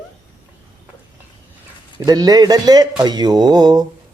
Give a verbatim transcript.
ഇടല്ലേ ഇടല്ലേ. അയ്യോ